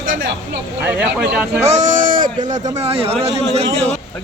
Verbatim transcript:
પેલા તમે અહીં હરાજી